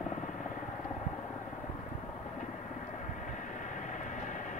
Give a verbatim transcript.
(no speech)